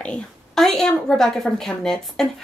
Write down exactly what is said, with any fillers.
I am Rebecca from ChemKnits, and